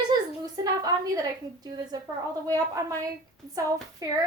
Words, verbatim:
This is loose enough on me that I can do the zipper all the way up on myself here.